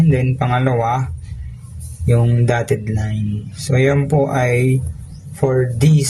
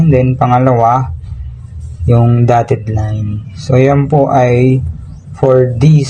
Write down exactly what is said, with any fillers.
And then pangalawa, yung dotted line. So yan po ay for this